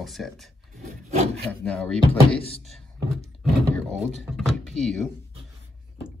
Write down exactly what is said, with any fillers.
All set. You have now replaced your old G P U